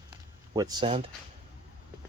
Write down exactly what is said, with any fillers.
wet sand.